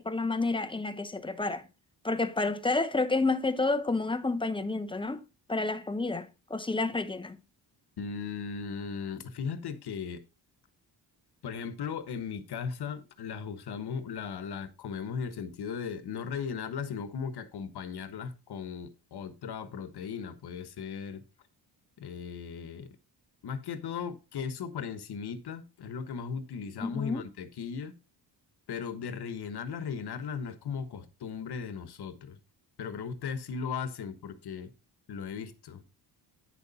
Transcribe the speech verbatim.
por la manera en la que se prepara. Porque para ustedes creo que es más que todo como un acompañamiento, ¿no? Para las comidas, o si las rellenan. Mm, fíjate que, por ejemplo, en mi casa las usamos, la, las comemos en el sentido de no rellenarlas, sino como que acompañarlas con otra proteína. Puede ser, eh, más que todo, queso por encimita, es lo que más utilizamos y Ujú. mantequilla. Pero de rellenarlas, rellenarlas no es como costumbre de nosotros. Pero creo que ustedes sí lo hacen porque lo he visto.